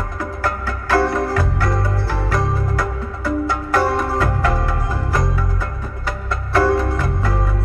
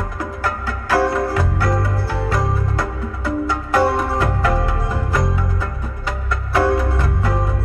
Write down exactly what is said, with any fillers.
(no speech)